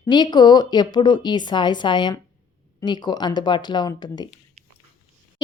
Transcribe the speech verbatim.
నీకు ఎప్పుడు ఈ సాయి సాయం నీకు అందుబాటులో ఉంటుంది.